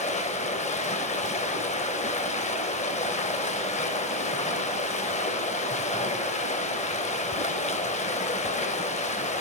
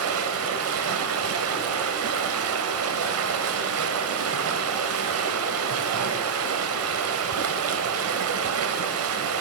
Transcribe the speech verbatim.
(no speech)